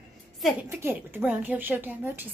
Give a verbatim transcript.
Set it and forget it with the Ron Hill Showtime Roaches.